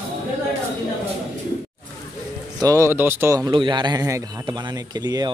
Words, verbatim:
तो दोस्तों हम लोग जा रहे हैं घाट बनाने के लिए।